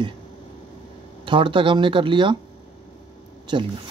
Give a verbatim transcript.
Third तक हमने कर लिया। चलिए